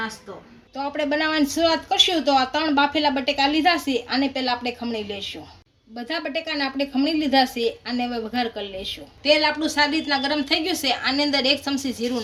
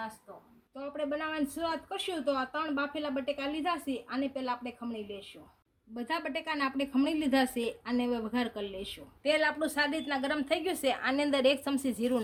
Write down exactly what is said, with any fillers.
નાસ્તો તો આપણે બનાવવાની શરૂઆત કરશું તો આ ત્રણ બાફેલા બટેકા લીધા છે આને પહેલા આપણે ખમણી લેશું બધા બટેકાને આપણે ખમણી લીધા છે આને હવે વઘાર કરી લેશું તેલ આપણું સારી રીતના ગરમ થઈ ગયું છે આની અંદર એક ચમચી જીરું